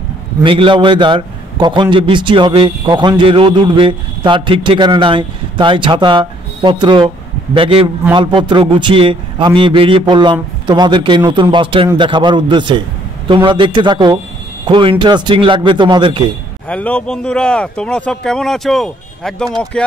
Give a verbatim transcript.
মেঘলা weather, কখন যে বৃষ্টি হবে কখন যে রোদ উঠবে তার ঠিক ঠিকানা নাই। তাই ছাতাপত্র ব্যাগের মালপত্র গুছিয়ে আমি বেরিয়ে পড়লাম তোমাদেরকে নতুন বাস স্ট্যান্ড দেখাবার উদ্দেশ্যে। তোমরা দেখতে থাকো, খুব ইন্টারেস্টিং লাগবে তোমাদেরকে। হ্যালো বন্ধুরা, তোমরা সব কেমন আছো? একদম ওকে